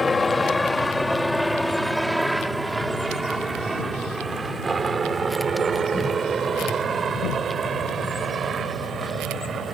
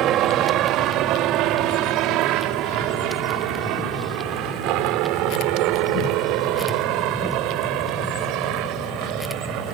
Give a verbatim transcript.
(no speech)